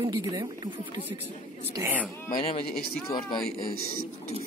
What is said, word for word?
Gig RAM two fifty-six. Damn, my name is S D card by is two